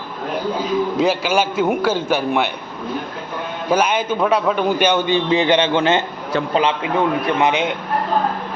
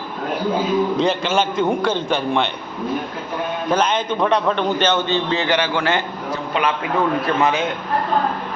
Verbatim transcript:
બે કલાકથી હું કરી તારી માએ પેલા આય તું ફટાફટ હું ત્યાં સુધી બે ગ્રાહકોને ચંપલ આપી દઉં નીચે મારે